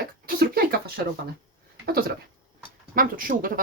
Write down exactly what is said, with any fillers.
to zrób jajka faszerowane. Ja to zrobię. Mam tu trzy ugotowane